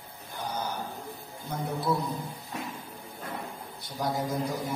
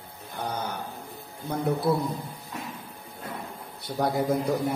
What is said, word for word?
uh, mendukung sebagai bentuknya